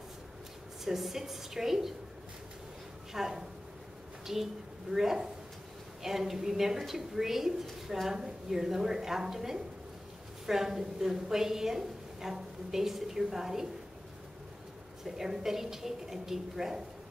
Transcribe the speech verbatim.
So sit straight, have deep breath, and remember to breathe from your lower abdomen, from the way in at the base of your body. So everybody take a deep breath.